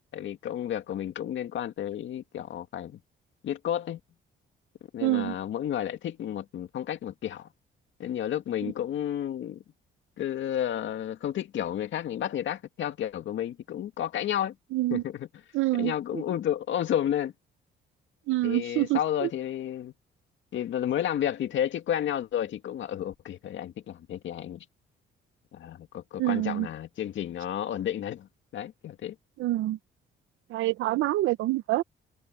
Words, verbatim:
tại vì công việc của mình cũng liên quan tới kiểu phải viết code ấy, nên Ừ. là mỗi người lại thích một phong cách một kiểu, nên nhiều lúc mình cũng cứ ờ, không thích kiểu người khác, mình bắt người ta theo kiểu của mình thì cũng có cãi nhau ấy. Ừ. Cãi Ừ. nhau cũng ôm tù- ôm sùm lên. Ừ. Thì sau rồi thì thì mới làm việc thì thế, chứ quen nhau rồi thì cũng là ừ ok thôi, anh thích làm thế thì anh ờ, có, có quan trọng Ừ. là chương trình nó ổn định đấy, đấy kiểu thế. Ừ. Rồi thoải mái vậy cũng được.